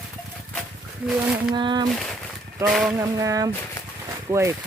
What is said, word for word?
เครื่องงามกรองงามๆกล้วย